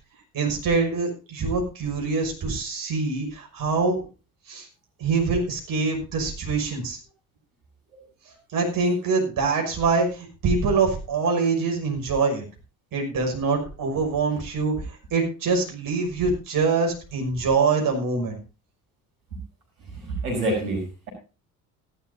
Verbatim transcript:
Instead, uh, you are curious to see how he will escape the situations. I think uh, that's why people of all ages enjoy it. It does not overwhelm you, it just leave you just enjoy the moment. Exactly.